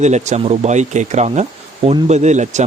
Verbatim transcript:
லட்சம் ரூபாய் கேட்குறாங்க. ஒன்பது லட்சம்